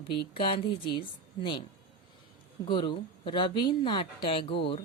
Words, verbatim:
be Gandhiji's name. Guru Rabindranath Tagore